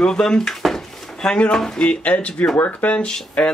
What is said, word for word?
Two of them. Hang it off the edge of your workbench and